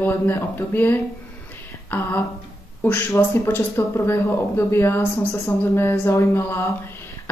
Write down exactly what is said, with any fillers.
volebné obdobie. A už vlastne počas toho prvého obdobia som sa samozrejme zaujímala